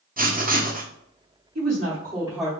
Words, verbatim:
He was not a cold, hard